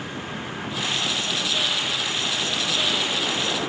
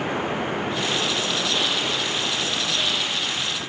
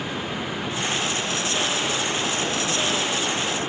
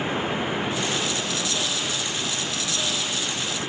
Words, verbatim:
(no speech)